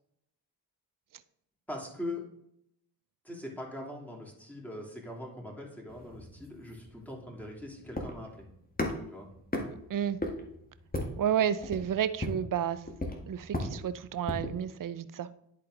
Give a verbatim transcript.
Parce que, tu sais, c'est pas gavant dans le style, heu, c'est gavant qu'on m'appelle, c'est gavant dans le style, je suis tout le temps en train de vérifier si quelqu'un m'a appelé, tu vois? Mmh. Ouais, ouais, c'est vrai que, bah, c le fait qu'il soit tout le temps allumé, ça évite ça.